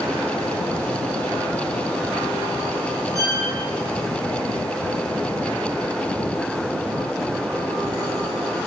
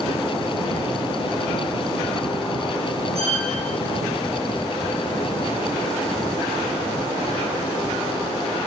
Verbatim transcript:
(no speech)